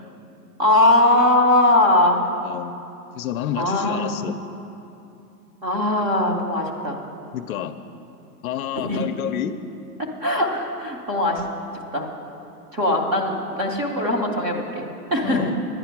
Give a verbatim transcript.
아, 어. 그래서 나는 맞출 줄 아, 알았어. 아, 너무 아쉽다. 그러니까 아 까비 까비. 너무 아쉽다. 좋아. 난, 난 쉬운 걸로 한번 정해볼게. 어.